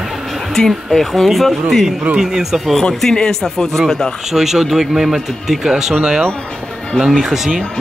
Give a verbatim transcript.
tien, eh, gewoon hoeveel? tien, bro. tien Insta-foto's. Gewoon tien Insta-foto's per dag. Sowieso doe ik mee met de dikke Sonayel. Lang niet gezien.